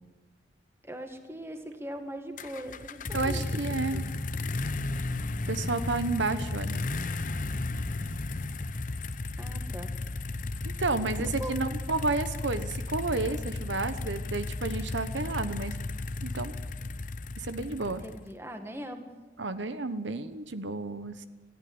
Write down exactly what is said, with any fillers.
Eu acho que esse aqui é o mais de boa. Eu acho que é. O pessoal tá lá embaixo, olha. Ah, tá. Então, mas esse aqui não corrói as coisas. Se corroesse, se chuvasque, daí tipo a gente tava ferrado, mas... Então, isso é bem de boa. Entendi. Ah, ganhamos. Ó, ganhamos bem de boas.